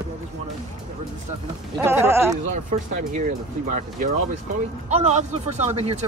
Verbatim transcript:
I just want to get rid of the stuff, you know. It's our, first, it's our first time here in the flea market. You're always coming? Oh no, this is the first time I've been here too.